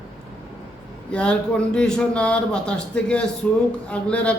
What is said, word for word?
Air conditioner বাতাস থেকে চোখ আগলে রাখে।